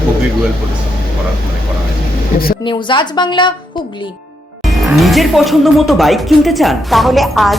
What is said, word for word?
Covid well পরিস্থিতি করা মানে করা হয়েছে। নিউজ আজ বাংলা, হুগলি। নিজের পছন্দ মতো বাইক কিনতে চান? তাহলে আজ